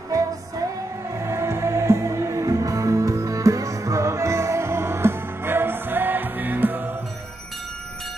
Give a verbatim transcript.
(no speech)